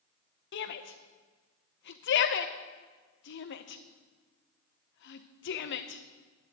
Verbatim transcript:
Damn it! Damn it! Damn it! Damn it!